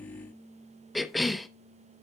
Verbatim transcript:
(no speech)